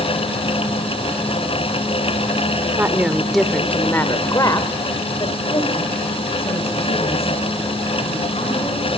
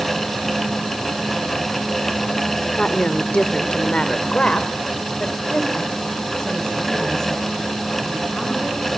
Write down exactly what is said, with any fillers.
Not merely different in the matter of graph, but different in